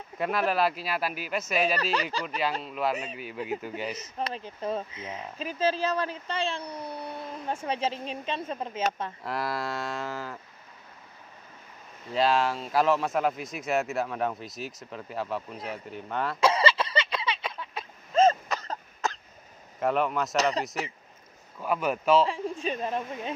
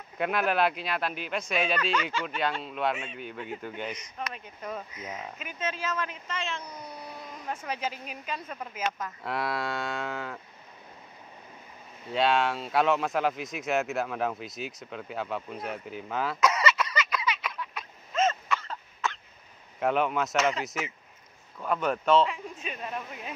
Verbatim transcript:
Karena lelakinya tadi P C jadi ikut yang luar negeri begitu guys. Oh begitu. Ya. Kriteria wanita yang Mas Fajar inginkan seperti apa? Uh, yang kalau masalah fisik saya tidak mandang fisik, seperti apapun saya terima. Kalau masalah fisik kok abetok.